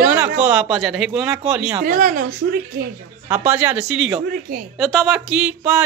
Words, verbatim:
Regulando a cola, rapaziada. Regulando a colinha, Estrela rapaziada. Não, shuriken, já. Rapaziada, se liga. Shuriken. Eu tava aqui, pá.